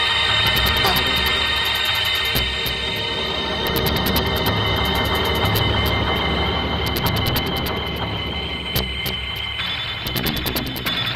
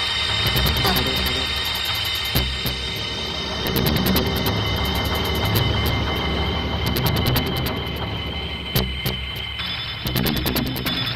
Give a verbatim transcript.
(no speech)